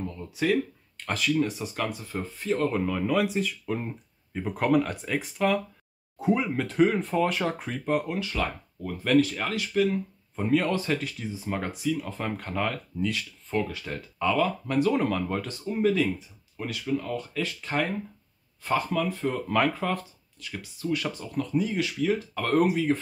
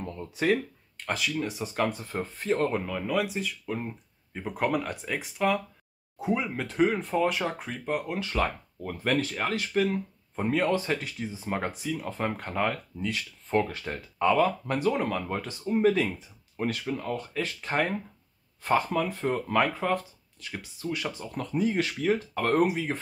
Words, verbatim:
Nummer zehn. Erschienen ist das Ganze für vier Euro neunundneunzig und wir bekommen als Extra Cool mit Höhlenforscher, Creeper und Schleim. Und wenn ich ehrlich bin, von mir aus hätte ich dieses Magazin auf meinem Kanal nicht vorgestellt. Aber mein Sohnemann wollte es unbedingt und ich bin auch echt kein Fachmann für Minecraft. Ich gebe es zu, ich habe es auch noch nie gespielt, aber irgendwie gefällt